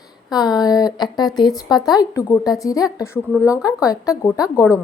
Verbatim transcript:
একটা তেজপাতা, একটু গোটা জিরে, একটা শুকনো লঙ্কা আর কয়েকটা গোটা গরম